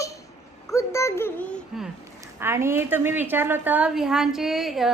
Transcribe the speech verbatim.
आणि तुम्ही विचारलं होतं विहानची